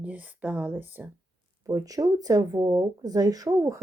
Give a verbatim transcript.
дісталися. Почув це вовк, зайшов у хату.